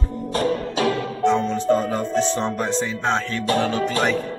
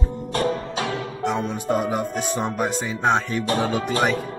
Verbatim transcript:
I wanna start off this song by saying I hate what I look like.